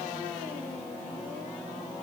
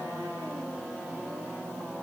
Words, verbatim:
(no speech)